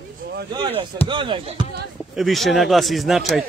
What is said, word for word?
Više naglasi značaj